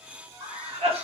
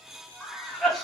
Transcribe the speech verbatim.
(no speech)